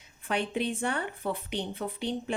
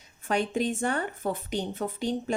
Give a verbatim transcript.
five threes are fifteen. fifteen plus